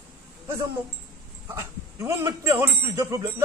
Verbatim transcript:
Fais un mot. Ah, you want make me a holy spirit, the problem.